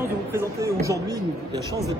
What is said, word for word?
Je vais vous présenter aujourd'hui la chance d'être